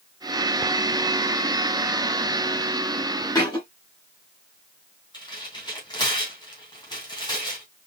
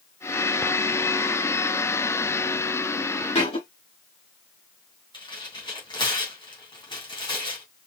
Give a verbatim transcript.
(no speech)